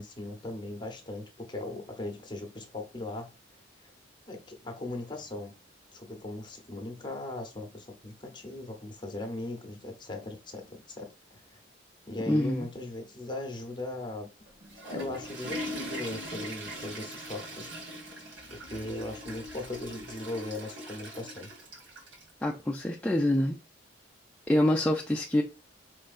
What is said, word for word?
ensina também bastante, porque eu acredito que seja o principal pilar, é que a comunicação, sobre como se comunicar, ser uma pessoa comunicativa, como fazer amigos, etc, etc, etcétera. E aí, uhum. muitas vezes, ajuda, eu acho divertido ler sobre, sobre esses tópicos, porque eu acho muito importante a gente desenvolver a nossa comunicação. Ah, com certeza, né? É uma soft skill